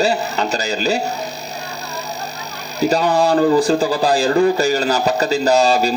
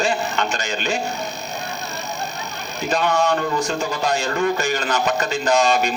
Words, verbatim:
ಅಂತರ ಇರಲಿ. ನಿಧಾನವಾಗಿ ಉಸಿರು ತಗೋತಾ ಎರಡೂ ಕೈಗಳನ್ನ ಪಕ್ಕದಿಂದ